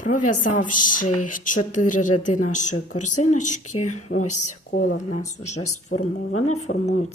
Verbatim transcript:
Пров'язавши чотири ряди нашої корзиночки, ось коло в нас вже сформоване, формується